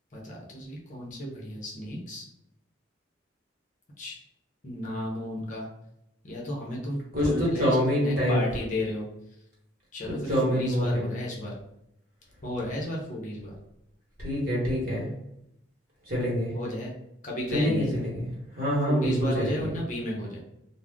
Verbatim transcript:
बता दो जी कौन से बढ़िया स्नेक्स। अच्छा नाम हो उनका, या तो हमें तुम कुछ तो चाउमीन पार्टी दे रहे हो। चलो चाउमीन इस बार हो रहा है, इस बार हो रहा है, इस बार फूड इस बार। ठीक है ठीक है, चलेंगे। हो जाए, कभी गए चलेंगे नहीं है, चलेंगे। हाँ हाँ फूड इस बिल्कुल बार हो जाए चलेंगे। वरना बी में हो जाए।